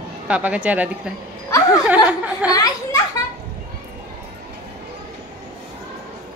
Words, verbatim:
पापा का चेहरा दिख रहा है।